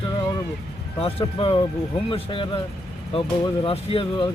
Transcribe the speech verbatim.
ರಾಷ್ಟ್ರ home minister ರಾಷ್ಟ್ರೀಯ